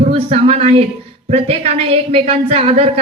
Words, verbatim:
पुरुष समान आहेत, प्रत्येकाने एकमेकांचा आदर